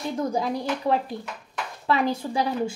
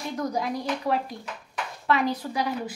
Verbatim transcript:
दूध आणि एक वाटी पाणी सुद्धा घालू